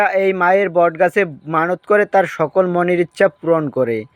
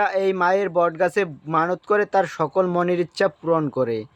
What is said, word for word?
এই মায়ের বটগাছে মানত করে তার সকল মনের ইচ্ছা পূরণ করে।